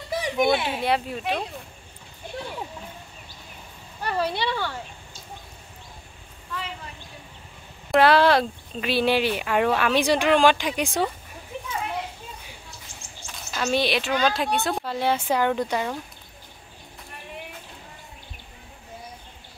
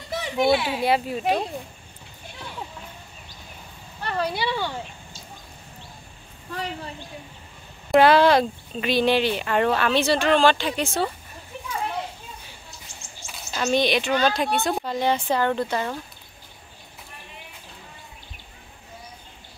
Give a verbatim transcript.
बहुत धुनिया ভিউটো হয় না হয় হয় হয় পুরা গ্রিনারি আৰু আমি যোনটো ৰুমত থাকিছো আমি এটো ৰুমত থাকিছো ভালে আছে আৰু দুটা ৰুম